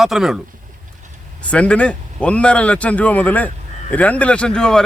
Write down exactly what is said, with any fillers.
മാത്രമേ ഉള്ളൂ. സെൻറ്റിന് ഒന്നര ലക്ഷം രൂപ മുതൽ രണ്ട് ലക്ഷം രൂപ വരെ